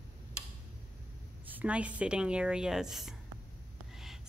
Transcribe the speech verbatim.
It's nice sitting areas.